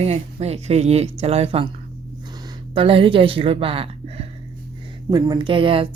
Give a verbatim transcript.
ไงไม่คืออย่างนี้จะเล่าให้ฟังตอนแรกที่แกขี่รถมาเหมือนเหมือนแกจะ